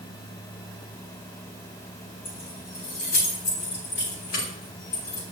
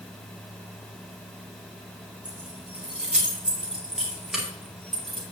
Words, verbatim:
(no speech)